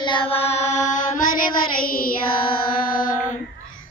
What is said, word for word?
ಮರೆವರಯ್ಯ.